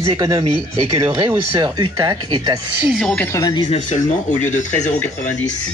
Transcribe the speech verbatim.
économies et que le réhausseur U T A C est à six euros quatre-vingt-dix-neuf seulement au lieu de treize euros quatre-vingt-dix.